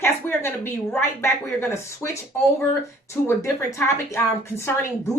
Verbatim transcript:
Cats, we are going to be right back. We are going to switch over to a different topic um, concerning Gucci.